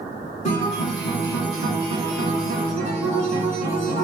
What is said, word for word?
(no speech)